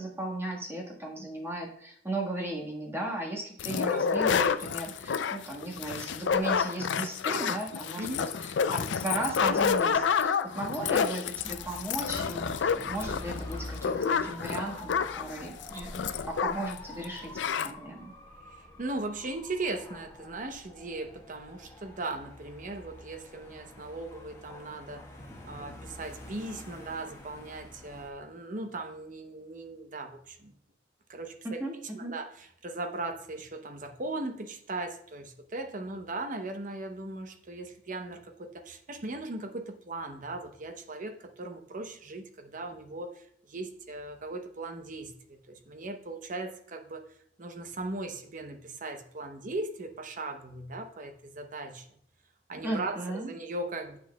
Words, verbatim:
заполнять, и это там занимает много времени, да. А если ты её разделишь, например, ну там, не знаю, если в документе есть листы, да, там, может быть, за раз один лист. Вот могло ли это тебе помочь? И может ли это быть каким-то таким вариантом, который поможет тебе решить эту проблему? Ну, вообще интересная, ты знаешь, идея, потому что, да, например, вот если мне с налоговой там надо а, писать письма, да, заполнять, а, ну, там, не, не, да, в общем, короче, писать Мгм, письма, мгм. да, разобраться еще там законы почитать, то есть вот это, ну, да, наверное, я думаю, что если б я, например, какой-то, знаешь, мне нужен какой-то план, да, вот я человек, которому проще жить, когда у него есть э, какой-то план действий, то есть мне, получается, как бы нужно самой себе написать план действий пошаговый, да, по этой задаче, а не браться за Мгм. нее как